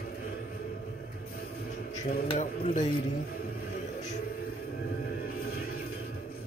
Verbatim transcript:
Chilling out with the lady.